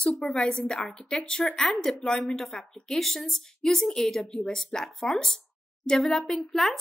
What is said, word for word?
supervising the architecture and deployment of applications using A W S platforms, developing plans